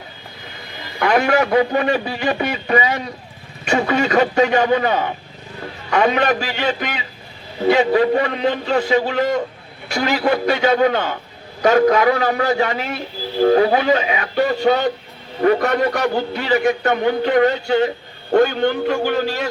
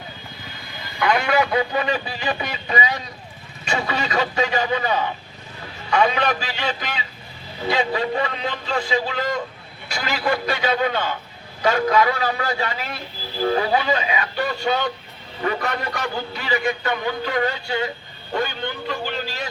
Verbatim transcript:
আমরা গোপনে বিজেপির প্ল্যান চুকলি করতে যাব না। আমরা বিজেপির যে গোপন মন্ত্র সেগুলো চুরি করতে যাব না। তার কারণ আমরা জানি ওগুলো এত সব বোকা বোকা বুদ্ধির এক একটা মন্ত্র রয়েছে, ওই মন্ত্রগুলো নিয়ে